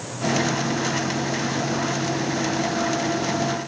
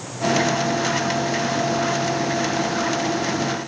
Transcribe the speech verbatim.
(no speech)